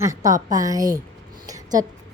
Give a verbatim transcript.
อ่ะต่อไปจะ